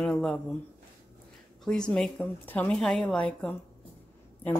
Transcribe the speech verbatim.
I love them. Please make them. Tell me how you like them. And